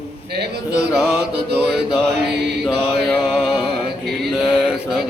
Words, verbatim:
ਰਾਤ ਦੋਇ ਦਾਈ ਦਾਇਆ ਖਿਲੇ ਸਭ